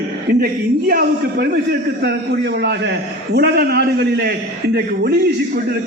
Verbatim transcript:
இன்றைக்கு இந்தியாவுக்கு பெருமை சேர்த்து தரக்கூடியவர்களாக உலக நாடுகளிலே இன்றைக்கு ஒளி வீசிக் கொண்டிருக்க